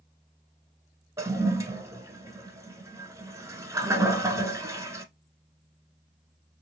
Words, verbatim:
(no speech)